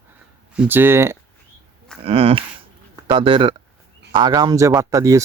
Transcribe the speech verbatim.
যে তাদের আগাম যে বার্তা দিয়েছে